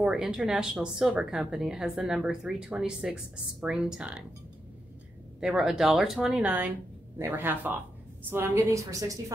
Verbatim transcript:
For International Silver Company, it has the number three twenty-six, Springtime. They were a dollar twenty-nine, and they were half off. So when I'm getting these for sixty-five